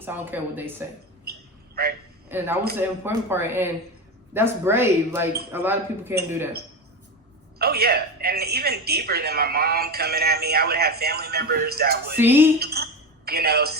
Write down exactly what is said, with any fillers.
I don't care what they say. Right. And that was the important part. And that's brave. Like, a lot of people can't do that. Oh, yeah. And even deeper than my mom coming at me, I would have family members that would, See? you know,